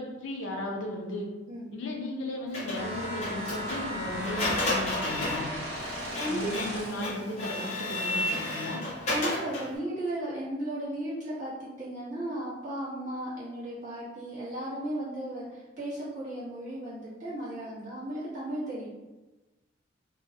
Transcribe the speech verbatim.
பற்றி யாராவது வந்து, இல்ல நீங்களே வந்து இந்த இடத்துக்கு என்னை பத்தி நீங்க வந்து பகிர்ந்துக்கிறீங்களா? ஒரு ரெண்டு நாள் வந்து நீங்க வந்து பகிர்ந்துக்கிறீங்களா? கண்டிப்பா. இப்ப வீடுகள எங்களோட வீட்ல பார்த்துக்கிட்டிங்கன்னா, அப்பா, அம்மா, என்னுடைய பாட்டி எல்லாருமே வந்து பேசக்கூடிய மொழி வந்துட்டு மலையாளம் தான். அவங்களுக்கு தமிழ் தெரியும்.